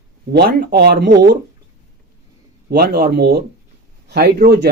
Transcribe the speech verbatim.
one or more one or more hydrogen